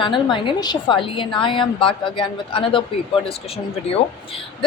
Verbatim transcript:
channel. My name is Shefali and I am back again with another paper discussion video.